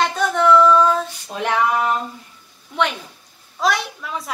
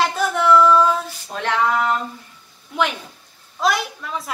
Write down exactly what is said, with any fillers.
Hola a todos. Hola. Bueno, hoy vamos a